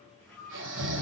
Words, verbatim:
(no speech)